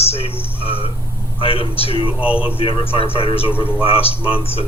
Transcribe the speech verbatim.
same uh, item to all of the Everett firefighters over the last month and